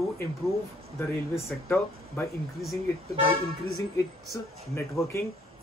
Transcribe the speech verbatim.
to improve the railway sector by increasing it by increasing its networking